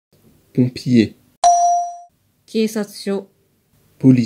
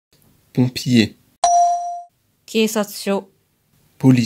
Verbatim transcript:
pompier, 警察署、police